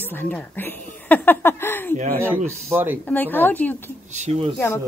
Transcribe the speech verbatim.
slender. Yeah, she was. Buddy, I'm like, how do you keep... She was... Yeah,